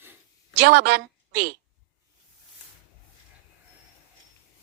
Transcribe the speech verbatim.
Jawaban B.